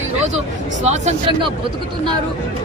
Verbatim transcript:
ఈరోజు స్వాతంత్రంగా బతుకుతున్నారు.